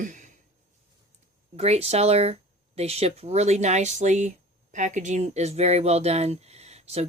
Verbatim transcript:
great seller. They ship really nicely. Packaging is very well done. So